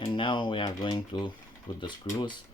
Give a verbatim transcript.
And now we are going to put the screws.